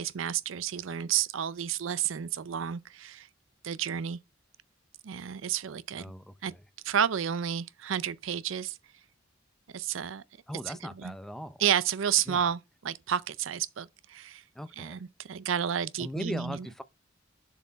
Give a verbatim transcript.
his masters, he learns all these lessons along the journey. Yeah, it's really good. Oh, I okay. probably only hundred pages. It's a Oh, it's a that's good not one. bad at all. Yeah, it's a real Yeah. small, like, pocket-sized book, Okay. and, uh, got a lot of Well, deep maybe I'll meaning have in to it. fi